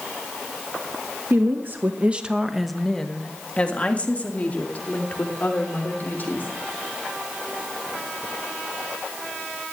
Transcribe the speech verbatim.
He links with Ishtar as Nin, as Isis of Egypt linked with other mother deities.